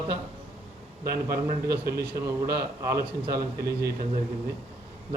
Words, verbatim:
దాన్ని పర్మనెంట్గా సొల్యూషన్ కూడా ఆలోచించాలని తెలియజేయటం జరిగింది.